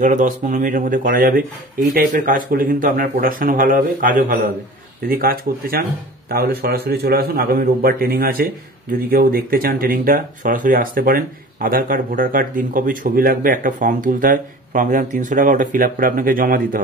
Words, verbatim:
ধরো দশ পনেরো মিনিটের মধ্যে করা যাবে। এই টাইপের কাজ করলে কিন্তু আপনার প্রোডাকশনও ভালো হবে, কাজও ভালো হবে। যদি কাজ করতে চান তাহলে সরাসরি চলে আসুন। আগামী রোববার ট্রেনিং আছে, যদি কেউ দেখতে চান ট্রেনিংটা সরাসরি আসতে পারেন। আধার কার্ড, ভোটার কার্ড, তিন কপি ছবি লাগবে, একটা ফর্ম তুলতে হয়, ফর্মের দাম তিনশো টাকা, ওটা ফিল আপ করে আপনাকে জমা দিতে হবে।